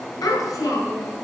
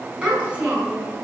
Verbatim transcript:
Outside